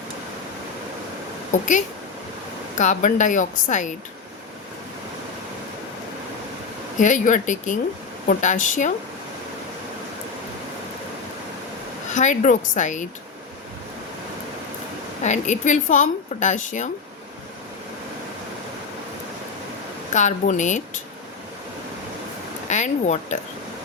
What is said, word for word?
Okay, carbon dioxide. Here you are taking potassium hydroxide and it will form potassium carbonate and water.